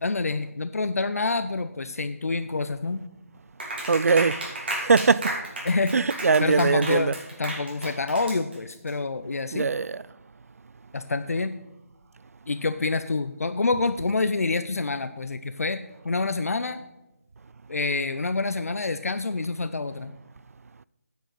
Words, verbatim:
Ándale, no preguntaron nada, pero pues se intuyen cosas, ¿no? Ok. Ya entiendo, tampoco, ya entiendo. Tampoco fue tan obvio, pues, pero y así. Ya, ya, ya. Bastante bien. ¿Y qué opinas tú? ¿Cómo, cómo, cómo definirías tu semana? Pues de que fue una buena semana, eh, una buena semana de descanso, me hizo falta otra.